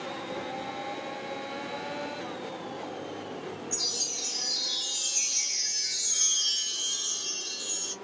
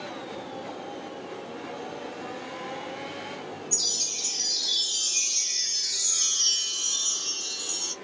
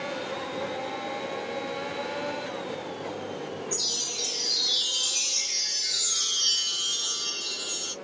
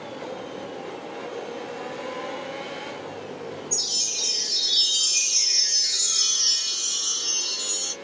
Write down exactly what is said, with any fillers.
(no speech)